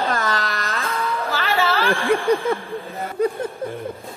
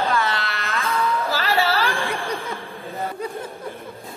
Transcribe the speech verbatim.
À, quá đó.